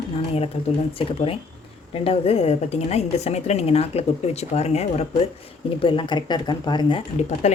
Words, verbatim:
நானும் ஏலக்காய் தூள் வந்து சேர்க்க போகிறேன். ரெண்டாவது பார்த்திங்கன்னா இந்த சமயத்தில் நீங்கள் நாக்கில் தொட்டு வச்சு பாருங்கள், உரப்பு இனிப்பு எல்லாம் கரெக்டாக இருக்கான்னு பாருங்கள். அப்படி பத்தலை